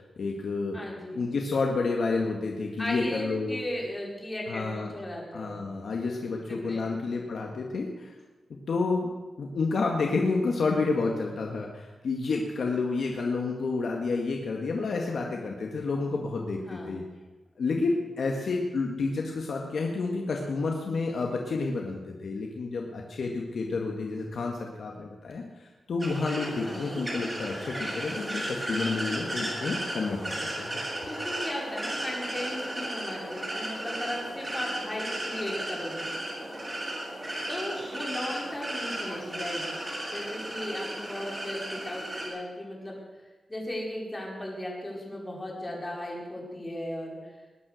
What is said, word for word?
एक हाँ जी। उनके शॉर्ट बड़े वायरल होते थे कि ये कर आईएएस लो। के अ, की हाँ, एकेडमी चलाते हैं वो, हाँ, आईएएस के बच्चों को नाम के प्रिपरेशन। लिए पढ़ाते थे। तो उ उनका आप देखेंगे उनका शॉर्ट वीडियो बहुत चलता था कि ये कर लो, ये कर लो, उनको उड़ा दिया, ये कर दिया, मतलब ऐसी बातें करते थे, लोग उनको बहुत देखते थे। हाँ, लेकिन ऐसे ल टीचर्स के साथ क्या है कि उनके कस्टमर्स में अ, बच्चे नहीं बदलते थे, लेकिन जब अच्छे एजुकेटर होते हैं, जैसे खान सर का आपने बताया, तो वहाँ लोग देखते हैं तो उनको लगता है अच्छा टीचर है, तो इसका स्टूडेंट भी है, तो इसमें हम बता सकते हैं। क्योंकि क्या होता है ना कंटेंट भी हमारे होते हैं, मतलब अगर सिर्फ आप हाइप क्रिएट करोगे तो वो लॉन्ग टर्म नहीं चलेगी गाइस। जैसे कि आपने बहुत वेल पिक आउट किया कि मतलब जैसे एक एग्जांपल दिया कि उसमें बहुत ज़्यादा हाइप होती है और